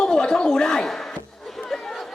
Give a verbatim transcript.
บวชของกูได้